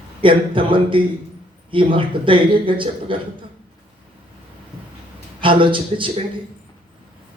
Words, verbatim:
ఎంతమంది ఈ మాట ధైర్యంగా చెప్పగలుగుతాం? ఆలోచన చేయండి.